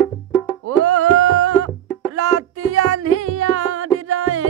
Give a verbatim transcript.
ओ रातिया नियार रहे